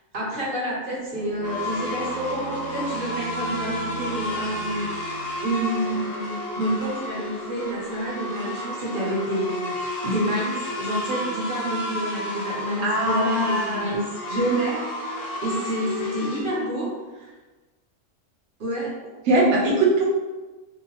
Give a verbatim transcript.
Après, voilà, peut-être c'est, euh, je sais pas trop comment peut-être tu veux mettre en identité euh, une époque où tu l'avais fait, la salade de réaction, c'est qu'avec des, des maïs, genre tu sais, les guitares avec des maïs, ah, des maïs violets, et c'était hyper beau. Ouais. Ok, bah écoute tout.